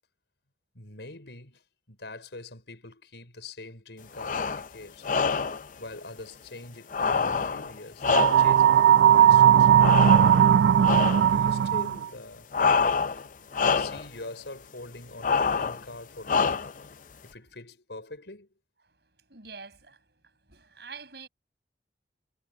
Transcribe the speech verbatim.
Maybe that's why some people keep the same dream car for decades, while others change it every five years, chasing different milestones. Do you still uh, see yourself holding on to one car for life if it fits perfectly? Yes, I may